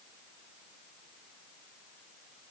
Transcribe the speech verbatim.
(no speech)